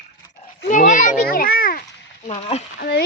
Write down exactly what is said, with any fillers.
நான்